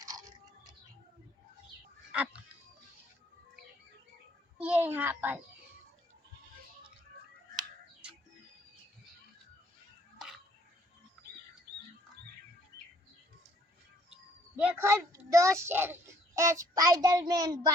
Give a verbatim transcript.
अब ये यहाँ पर देखो दो स्पाइडरमैन